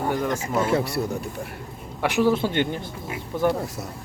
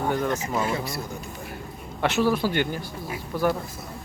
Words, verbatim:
Але зараз мало. Як всюди тепер. А що зараз надвірні по зараз?